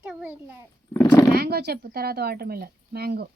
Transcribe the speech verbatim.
Mango చెప్పు, తర్వాత water melon. Mango